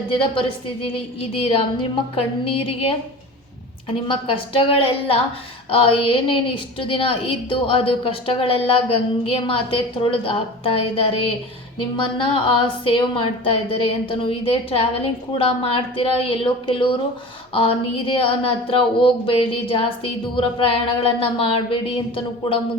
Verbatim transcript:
ಸದ್ಯದ ಪರಿಸ್ಥಿತಿಯಲ್ಲಿ ಇದ್ದೀರಾ. ನಿಮ್ಮ ಕಣ್ಣೀರಿಗೆ ನಿಮ್ಮ ಕಷ್ಟಗಳೆಲ್ಲ ಏನೇನು ಇಷ್ಟು ದಿನ ಇದ್ದು ಅದು ಕಷ್ಟಗಳೆಲ್ಲ ಗಂಗೆ ಮಾತೆ ತೊಳೆದು ಹಾಕ್ತಾ ಇದ್ದಾರೆ, ನಿಮ್ಮನ್ನು ಸೇವ್ ಮಾಡ್ತಾ ಇದ್ದಾರೆ ಅಂತಲೂ ಇದೆ. ಟ್ರಾವೆಲಿಂಗ್ ಕೂಡ ಮಾಡ್ತೀರಾ. ಎಲ್ಲೋ ಕೆಲವರು ನೀರಿನ ಹತ್ರ ಹೋಗಬೇಡಿ, ಜಾಸ್ತಿ ದೂರ ಪ್ರಯಾಣಗಳನ್ನು ಮಾಡಬೇಡಿ ಅಂತಲೂ ಕೂಡ